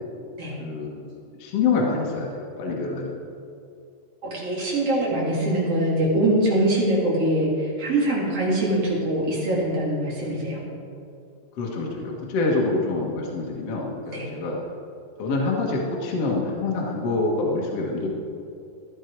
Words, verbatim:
네. 그 신경을 많이 써야 돼요, 빨리 배우려면. 거기에 신경을 많이 쓰는 거는 인제 온 정신을 거기에 항상 관심을 두고 있어야 된다는 말씀이세요? 그렇죠, 그렇죠. 그러니까 구체적으로 좀 말씀을 드리면 그러니까 네. 제가 저는 한 가지에 꽂히면 항상 그거가 머릿속에 맴돌거든요.